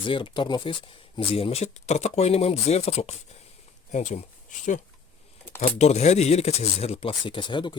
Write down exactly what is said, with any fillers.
تزير بالطرنوفيس مزيان، ماشي تطرطق ولكن المهم تزير تتوقف. ها نتوما شفتوه، هاد الدرد هذه هي اللي كتهز هاد البلاستيكات هادو